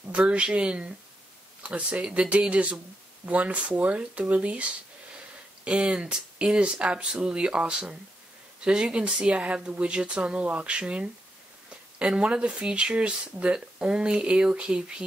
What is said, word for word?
version, let's say the date is one four, the release, and it is absolutely awesome. So as you can see, I have the widgets on the lock screen, and one of the features that only A O K P